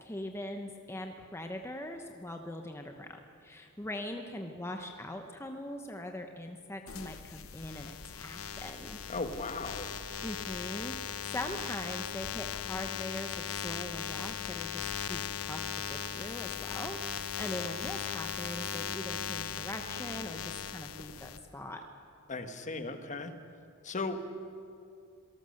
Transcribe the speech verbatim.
cave-ins, and predators while building underground. Rain can wash out tunnels, or other insects might come in and attack them. Oh, wow. Mm-hmm. Sometimes they hit hard layers of soil and rock that are just too tough to get through as well. I mean, when this happens, they either change direction or just kind of leave that spot. I see, okay. So